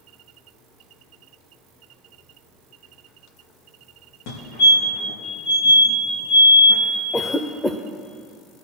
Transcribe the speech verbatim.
(no speech)